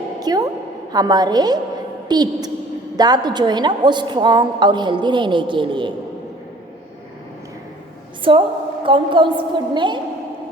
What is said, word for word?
क्यों? हमारे टीथ, दांत जो है ना वो स्ट्रॉन्ग और हेल्दी रहने के लिए। सो so, कौन कौन फूड में